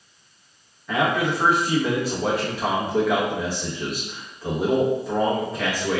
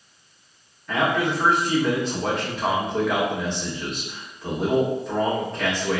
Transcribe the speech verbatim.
After the first few minutes of watching Tom click out the messages, the little throng of castaways